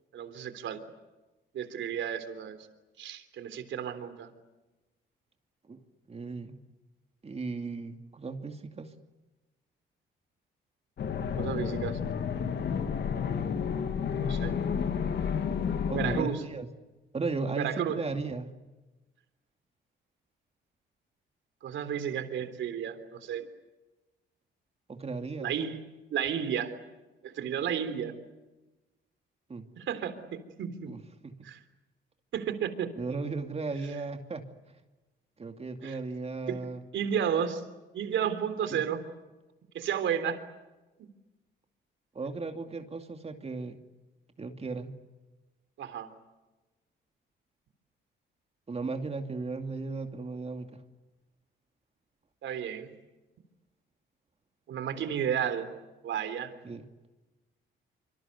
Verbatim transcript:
el abuso sexual destruiría eso, ¿sabes? Que no existiera más nunca. Mm, ¿Y cosas físicas? Cosas físicas, no sé. ¿O tú qué Veracruz, dirías? Pero yo ahí sí Veracruz. crearía. Cosas físicas que destruiría, no sé. ¿O crearías? La, In- la India. Destruiría la India. Mm. Yo creo que yo crearía. Creo que yo crearía. India dos India dos punto cero que sea buena. Puedo crear cualquier cosa, o sea, que, que yo quiera. Ajá. Una máquina que viva en leyes de la termodinámica. Está bien. Una máquina ideal. Vaya. Sí.